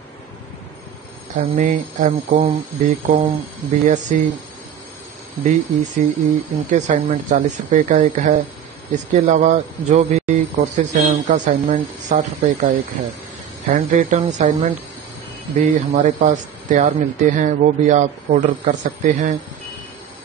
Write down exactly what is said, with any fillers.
M A, M com, B com, B S C, D E सी ई, इनके assignment चालीस रुपये का एक है। इसके अलावा जो भी कोर्सेज हैं उनका असाइनमेंट साठ रुपये का एक है। हैंड रिटन असाइनमेंट भी हमारे पास तैयार मिलते हैं, वो भी आप ऑर्डर कर सकते हैं।